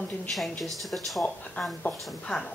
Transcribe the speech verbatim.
changes to the top and bottom panel.